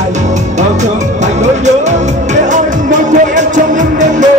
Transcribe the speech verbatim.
Bao giờ phải nỗi nhớ để ôi mong cho em trong những đêm đêm.